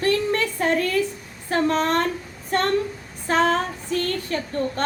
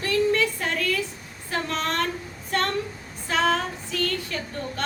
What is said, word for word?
इनमें सरिस, समान, सम, सा, सी शब्दों का